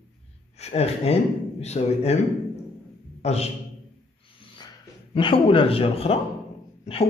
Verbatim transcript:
في ار ان يساوي ام اج. نحولها للجهه الاخرى، نحول